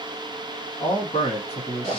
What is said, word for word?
All burn it so it can